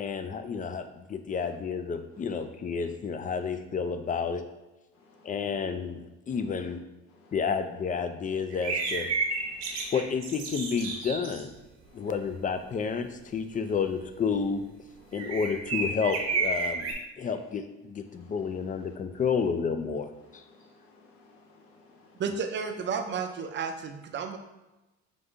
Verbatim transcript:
and, you know, get the ideas of, you know, kids, you know, how they feel about it, and even the, the ideas as to what if it can be done, whether it's by parents, teachers, or the school, in order to help um, help get, get the bullying under control a little more. Mister Eric, if I might you asking, because I'm